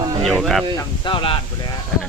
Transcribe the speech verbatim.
อยู่กับเศร้าล้านไปแล้ว